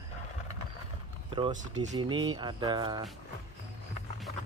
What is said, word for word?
Terus di sini ada